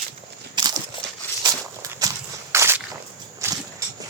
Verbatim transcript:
(no speech)